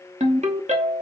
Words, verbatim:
(no speech)